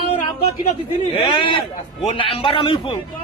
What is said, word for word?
number আমি